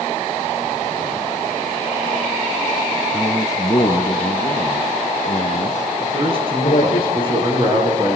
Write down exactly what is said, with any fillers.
How much more does he want? Yes. The first two buckets, which were under Alpha